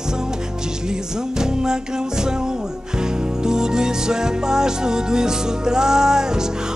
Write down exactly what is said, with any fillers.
Deslizando na canção, tudo isso é paz, tudo isso traz